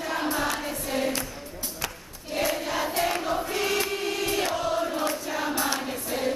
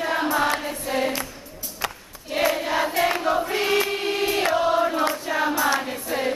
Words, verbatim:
amanecer, que ya tengo frío, noche amanecer.